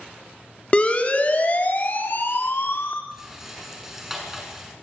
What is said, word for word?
(no speech)